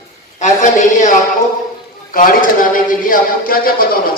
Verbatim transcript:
ऐसा नहीं है। आपको गाड़ी चलाने के लिए आपको क्या क्या पता होना